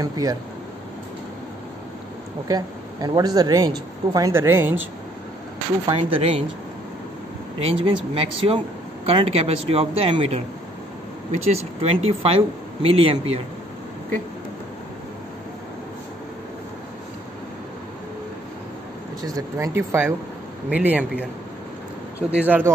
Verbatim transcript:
ampere. Okay, and what is the range? To find the range, to find the range, range means maximum current capacity of the ammeter, which is twenty-five milliampere. Okay, which is the twenty-five milliampere. So these are the